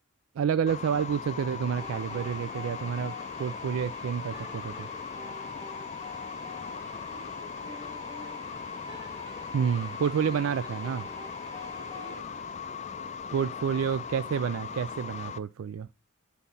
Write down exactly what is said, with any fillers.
अलग-अलग सवाल पूछ सकते थे तुम्हारा कैलिबर रिलेटेड या तुम्हारा पोर्टफोलियो एक्सप्लेन कर सकते थे तो। हुँ, पोर्टफोलियो बना रखा है ना? पोर्टफोलियो कैसे बना कैसे बना पोर्टफोलियो?